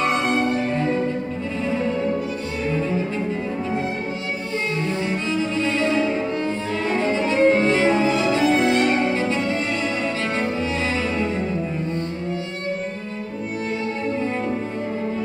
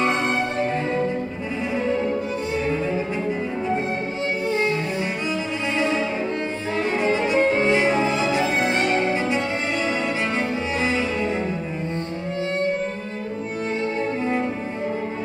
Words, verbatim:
(no speech)